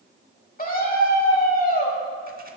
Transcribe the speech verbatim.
(no speech)